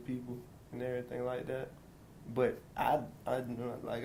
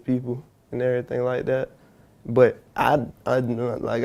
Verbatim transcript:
people and everything like that. But I, I like